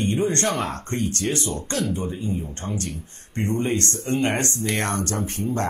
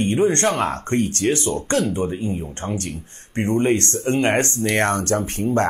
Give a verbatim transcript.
理论上啊，可以解锁更多的应用场景，比如类似 N S 那样将平板